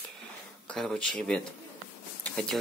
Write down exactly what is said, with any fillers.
Короче, ребят, хотел